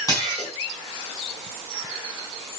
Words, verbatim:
(no speech)